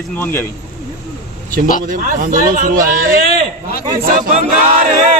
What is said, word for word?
चिंबोरमध्ये आंदोलन सुरू आहे.